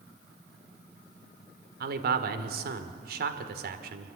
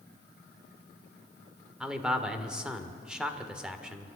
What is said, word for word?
Ali Baba and his son, shocked at this action,